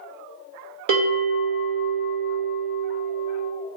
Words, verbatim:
(no speech)